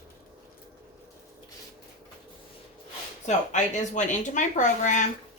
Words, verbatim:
So I just went into my program